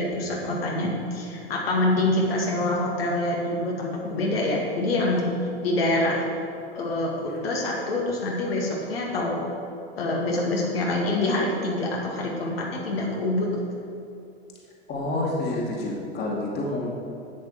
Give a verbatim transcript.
pusat kotanya, apa mending kita sewa hotelnya dulu tempat berbeda ya. Jadi yang di daerah uh, Kuta satu, terus nanti besoknya atau uh, besok-besoknya lagi di hari ketiga atau hari keempatnya pindah ke Ubud. Oh, setuju setuju. Kalau gitu